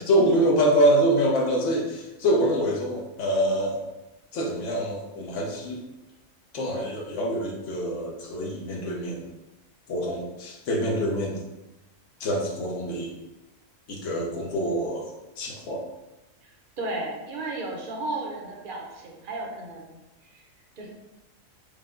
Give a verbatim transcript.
所以我们没有判断，所以没有判断，所以所以我认为说，呃，再怎么样，我们还是通常也也要有一个可以面对面沟通，可以面对面这样子沟通的一一个工作情况。对，因为有时候人的表情还有可能就是。